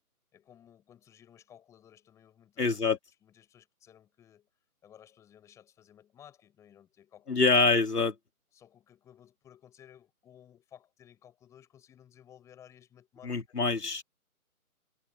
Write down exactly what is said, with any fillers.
É como quando surgiram as calculadoras também houve muitas, Exato. muitas pessoas que disseram que agora as pessoas iam deixar de fazer matemática e que não iriam ter calculadoras. Yeah, exato. Só que o que acabou de- por acontecer é que com o facto de terem calculadores conseguiram desenvolver áreas de Muito matemática mais.